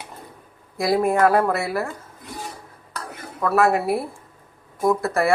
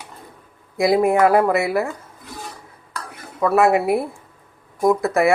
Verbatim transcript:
எளிமையான முறையில் பொன்னாங்கண்ணி கூட்டு தயார்